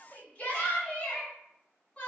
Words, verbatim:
Get out of here!